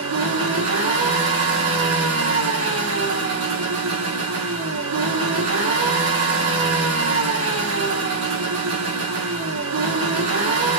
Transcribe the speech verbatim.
(no speech)